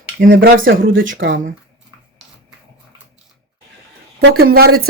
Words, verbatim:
і не брався грудочками. Поки вариться